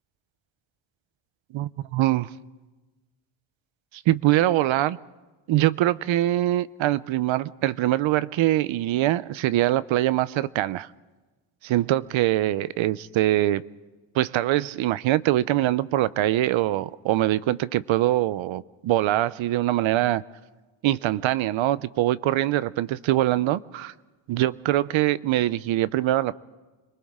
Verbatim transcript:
Mm, Si pudiera volar, yo creo que al primer, el primer lugar que iría sería la playa más cercana. Siento que, este, pues tal vez, imagínate, voy caminando por la calle o, o me doy cuenta que puedo volar así de una manera instantánea, ¿no? Tipo, voy corriendo y de repente estoy volando. Yo creo que me dirigiría primero a la